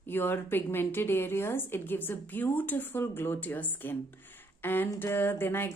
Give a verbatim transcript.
your pigmented areas. It gives a beautiful glow to your skin. And uh, then I